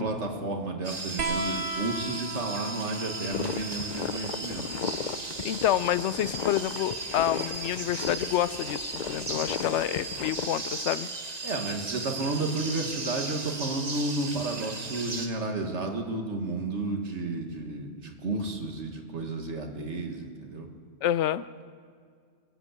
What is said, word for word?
plataforma dessa de cursos e está lá no Ad Eterno vendendo conhecimento. Então, mas não sei se, por exemplo, a minha universidade gosta disso. Por exemplo, eu acho que ela é meio contra, sabe? É, mas você está falando da tua universidade, eu estou falando no paradoxo generalizado do, do mundo de, de, de cursos e de coisas E A Ds, entendeu? Aham. Uhum.